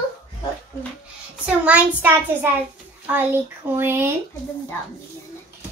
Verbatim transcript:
So mine starts as Harley Quinn. Put them down.